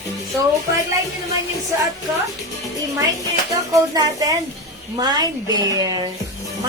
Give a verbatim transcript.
So, pag-like nyo naman yung suot ko, i-mind nyo ito, code natin, Mind Bear.